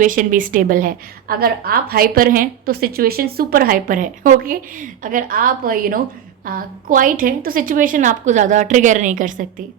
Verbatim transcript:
Situation भी stable है। अगर आप हाइपर हैं तो सिचुएशन सुपर हाइपर है। ओके, अगर आप यू नो क्वाइट हैं तो सिचुएशन आपको ज़्यादा ट्रिगर नहीं कर सकती।